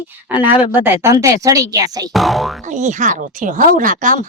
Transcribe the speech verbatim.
અને હવે બધા ધંધે ચડી ગયા છે. એ હારું થયું હવ ના કામ